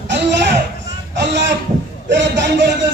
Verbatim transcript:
আল্লাহ আল্লাহ এরা দান করে